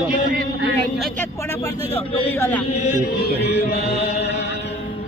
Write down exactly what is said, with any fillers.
एक एक पोड़ा पड़ते जो टोपी वाला।